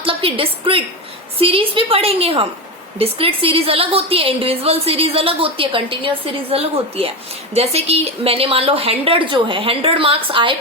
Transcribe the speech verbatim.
मतलब कि discrete series भी पढ़ेंगे हम। डिस्क्रीट सीरीज अलग होती है, इंडिविजुअल सीरीज अलग होती है, कंटिन्यूअस सीरीज अलग होती है। जैसे कि मैंने मान लो हंड्रेड जो है, हंड्रेड मार्क्स आए